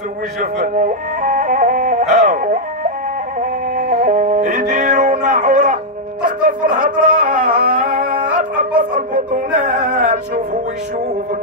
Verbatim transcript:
وجفن هاو يديرونا عورة تخطف الهضرات عبص البطونات شوفوا ويشوف